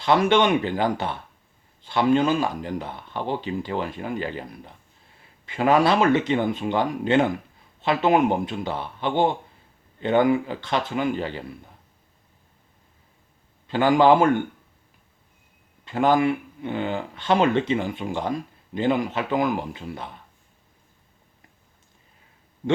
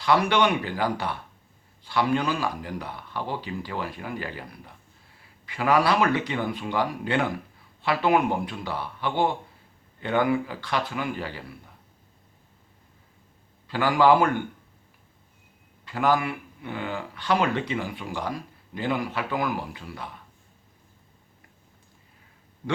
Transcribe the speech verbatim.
삼 등은 괜찮다, 삼 류는 안 된다 하고 김태원 씨는 이야기합니다. 편안함을 느끼는 순간 뇌는 활동을 멈춘다 하고 에란 카츠는 이야기합니다. 편한 마음을 편안함을 느끼는 순간 뇌는 활동을 멈춘다.